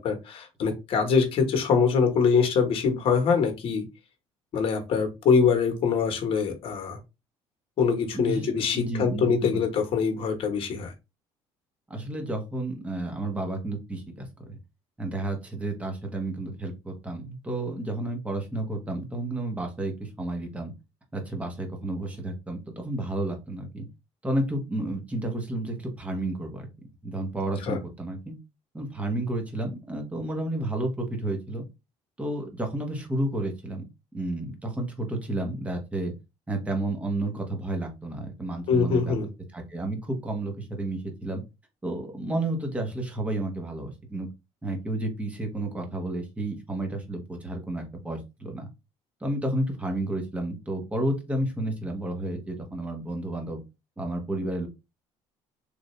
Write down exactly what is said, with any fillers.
আপনার মানে কাজের ক্ষেত্রে সমালোচনা করলে জিনিসটা বেশি ভয় হয়? নাকি মানে আপনার পরিবারের কোনো আসলে আ কোনো কিছু জি, নিয়ে যদি জি, জি, সিদ্ধান্ত নিতে বুঝতে গেলে পারছি। তখন এই ভয়টা বেশি হয়? আসলে যখন অ্যা আমার বাবা কিন্তু কৃষিকাজ করে। অ্যা দেখা যাচ্ছে যে তার সাথে আমি কিন্তু হেল্প করতাম। তো যখন আমি পড়াশোনা করতাম তখন কিন্তু আমি বাসায় একটু সময় দিতাম। আচ্ছা বাসায় কখনো বসে থাকতাম। তো তখন ভালো লাগতো না আরকি। তখন একটু উম চিন্তা করছিলাম যে একটু ফার্মিং করবো আরকি। যখন আচ্ছা, পড়াশোনা করতাম আরকি। তখন ফার্মিং করেছিলাম। আ তো মোটামুটি ভালো প্রফিট হয়েছিল। তো যখন আমি শুরু করেছিলাম, উম তখন ছোট ছিলাম। দেখা যাচ্ছে অ্যা তেমন অন্যর কথা ভয় লাগতো না। একটা হুম, হুম, মান-সম্মানের হুম। ব্যাপার যে থাকে। আমি খুব কম লোকের সাথে মিশেছিলাম। তো মনে হতো যে আসলে সবাই আমাকে ভালোবাসে। কিন্তু অ্যা কেউ যে পিছে কোনো কথা বলে সেই সময়টা আসলে বোঝার কোনো একটা বয়স ছিল না। তো আমি তখন একটু ফার্মিং করেছিলাম। তো পরবর্তীতে আমি শুনেছিলাম বড় হয়ে যে তখন আমার বন্ধু-বান্ধব বা আমার পরিবারের